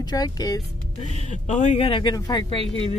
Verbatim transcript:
truck is. Oh my god, I'm gonna park right here.